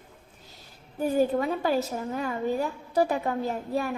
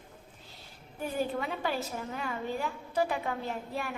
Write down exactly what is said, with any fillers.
Des que van aparèixer a la meva vida, tot ha canviat. Ja